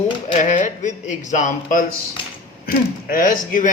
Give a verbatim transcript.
Move ahead with examples as given.